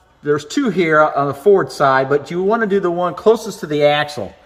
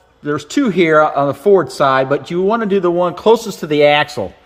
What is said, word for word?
There's two here on the forward side, but you want to do the one closest to the axle.